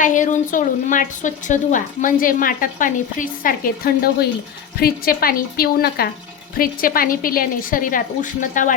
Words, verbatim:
बाहेरून चोळून माठ स्वच्छ धुवा, म्हणजे माठात पाणी फ्रीजसारखे थंड होईल. फ्रीजचे पाणी पिऊ नका. फ्रीजचे पाणी पिल्याने शरीरात उष्णता वाढ